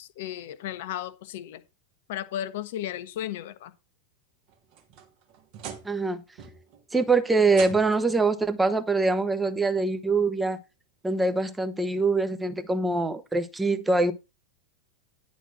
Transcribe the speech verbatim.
eh, relajado posible para poder conciliar el sueño, ¿verdad? Ajá. Sí, porque, bueno, no sé si a vos te pasa, pero digamos esos días de lluvia, donde hay bastante lluvia, se siente como fresquito, hay